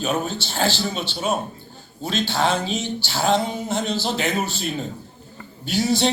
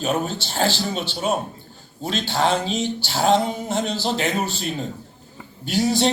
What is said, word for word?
여러분이 잘 아시는 것처럼 우리 당이 자랑하면서 내놓을 수 있는 민생